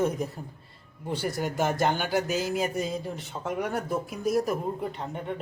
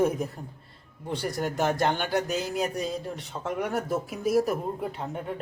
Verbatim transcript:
ওই দেখুন বসেছিল, জানলাটা দেয়নি এত, সকালবেলা না দক্ষিণ দিকে তো হুড় করে ঠান্ডাটা